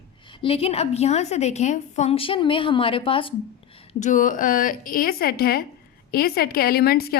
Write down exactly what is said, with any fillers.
लेकिन अब यहाँ से देखें फंक्शन में हमारे पास जो ए सेट है, ए सेट के एलिमेंट्स क्या